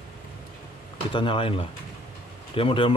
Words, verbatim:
Kita nyalain lah. Dia model